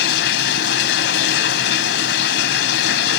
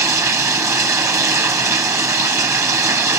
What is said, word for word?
(no speech)